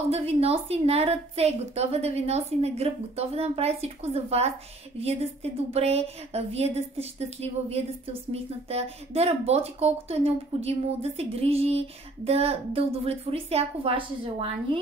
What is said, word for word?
да ви носи на ръце, готов е да ви носи на гръб, готов е да направи всичко за вас, вие да сте добре, вие да сте щастлива, вие да сте усмихната, да работи колкото е необходимо, да се грижи, да, да удовлетвори всяко ваше желание.